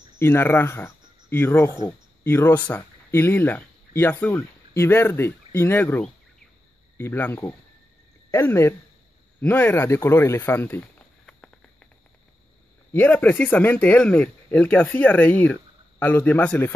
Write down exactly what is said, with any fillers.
y naranja, y rojo, y rosa, y lila, y azul, y verde, y negro, y blanco. Elmer no era de color elefante. Y era precisamente Elmer el que hacía reír a los demás elefantes.